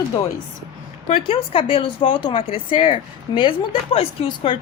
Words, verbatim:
dois. Por que os cabelos voltam a crescer mesmo depois que os cortamos?